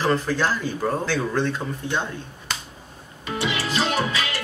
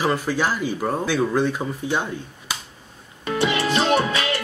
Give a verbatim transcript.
Coming for Yachty, bro. Nigga really coming for Yachty.